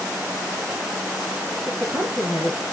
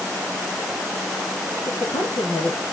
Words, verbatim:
It's a pumpkin with it.